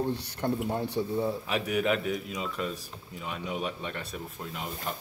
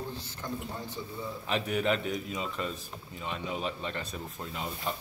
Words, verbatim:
What was kind of the mindset of that? I did, I did, you know, because, you know, I know, like like I said before, you know, I was,